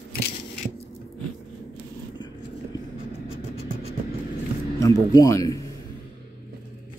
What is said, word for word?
Number one.